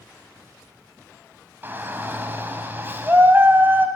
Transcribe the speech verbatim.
(no speech)